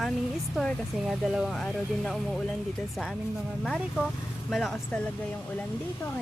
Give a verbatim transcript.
aming store kasi nga dalawang araw din na umuulan dito sa amin mga mare ko. Malakas talaga yung ulan dito.